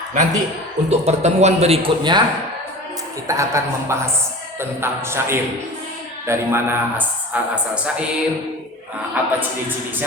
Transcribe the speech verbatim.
Nanti untuk pertemuan berikutnya kita akan membahas tentang syair, dari mana asal syair, apa ciri-ciri syair.